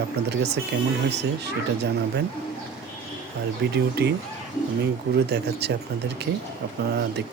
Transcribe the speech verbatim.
আপনাদের কাছে কেমন হয়েছে সেটা জানাবেন। আর ভিডিওটি আমি ঘুরে দেখাচ্ছি আপনাদেরকে, আপনারা দেখ